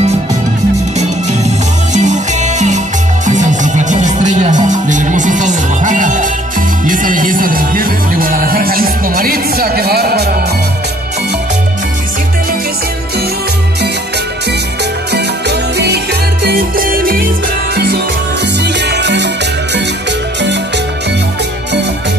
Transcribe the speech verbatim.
Del hermoso estado de Oaxaca y esa belleza de mujer de Guadalajara, Jalisco. Maritza, qué bárbaro. Decirte lo que siento, cobijarte entre mis brazos y ya.